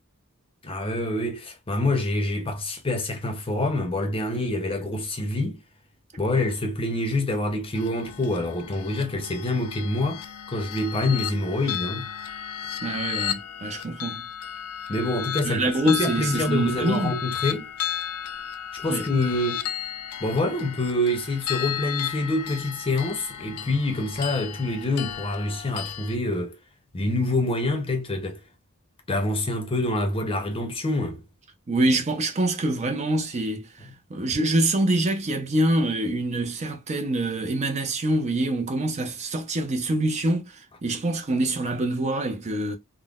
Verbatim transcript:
Ah oui, oui, oui. Ben, moi, j'ai j'ai participé à certains forums. Bon, le dernier, il y avait la grosse Sylvie. Bon, elle, elle se plaignait juste d'avoir des kilos en trop. Alors, autant vous dire qu'elle s'est bien moquée de moi quand je lui ai parlé de mes hémorroïdes, hein. Ah ouais, ouais, ouais, je comprends. Mais bon, en tout cas, ça La, me la fait grosse, super c'est c'est plaisir de son nom de vous avoir famille? rencontré. Je pense Oui. que, bon voilà, on peut essayer de se replanifier d'autres petites séances. Et puis, comme ça, euh, tous les deux, on pourra réussir à trouver euh, des nouveaux moyens, peut-être, euh, d'avancer un peu dans la voie de la rédemption, hein. Oui, je pense, je pense que vraiment, c'est. Je, je sens déjà qu'il y a bien euh, une certaine euh, émanation. Vous voyez, on commence à sortir des solutions et je pense qu'on est sur la bonne voie et que